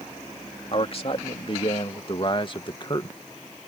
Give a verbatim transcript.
Our excitement began with the rise of the curtain.